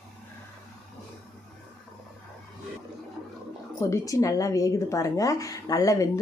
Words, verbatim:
கொதித்து நல்லா வேகுது பாருங்கள். நல்லா வெந்து